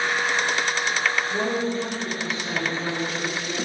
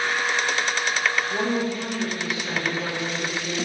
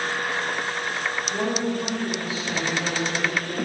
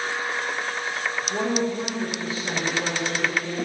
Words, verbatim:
one hundred percent